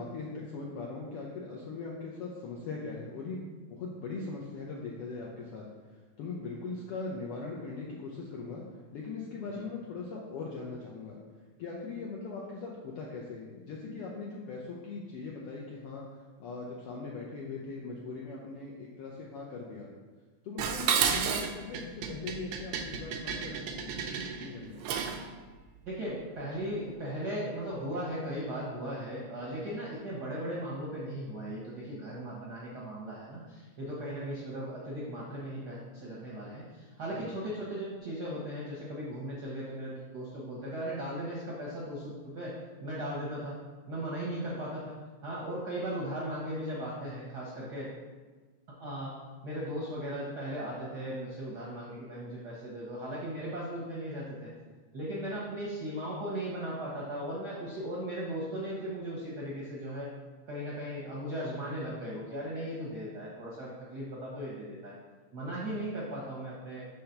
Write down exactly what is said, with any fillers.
काफ़ी हद तक समझ पा रहा हूँ कि आखिर असल में आपके साथ समस्या क्या है, और ये बहुत बड़ी समस्या है अगर देखा जाए आपके साथ। तो मैं बिल्कुल इसका निवारण करने की कोशिश करूँगा, लेकिन इसके बारे में जी। ना थोड़ा-सा और जानना चाहूँगा कि आखिर ये मतलब आपके साथ होता कैसे है? जैसे कि आपने जो पैसों की चीज़ें बताई कि हाँ, अ, जब सामने बैठे हुए थे, मजबूरी में आपने एक तरह से हाँ कर दिया। तो मतलब ये एक बार ऐसा था, इससे पहले भी ऐसे आपने एक बार हाँ करा है कि ये पहली बार है? देखिए, पहली पहले मतलब हुआ है, कई बार हुआ है अ, लेकिन ना इतने बड़े-बड़े मामलों पे नहीं हुआ है। ये तो देखिए घर म बनाने का मामला है ना, ये तो कहीं न कहीं इसमें तो अत्यधिक मात्रा में ही पैसे लगने वाले हैं। हालाँकि जी। छोटे-छोटे जो चीज़ें होते हैं, जैसे कभी घूमने चल गए तो मेरे द दोस्त लोग बोलते थे, "अरे डाल देना इसका पैसा दो सौ रुपए" मैं डाल देता था। मैं मना ही नहीं कर पाता था। हाँ, और कई बार उधार माँगने भी जब आते हैं, ख़ास करके अ, मेरे दोस्त वगैरह पहले आते थे मुझसे उधार माँगने कि भाई मुझे पैसे दे दो। हालाँकि मेरे पास भी उतने नहीं रहते थे। लेकिन मैं ना अपनी सीमाओं को नहीं बना पाता था और मैं उसी और मेरे दोस्तों ने फिर मुझे उसी तरीके से जो है कहीं न कहीं अ, मुझे आज़माने लग गए वो कि अरे नहीं ये तो दे देता है, थोड़ा-सा तकलीफ़ बता तो ये दे देता है। मना ही नहीं कर पाता हूँ मैं अपने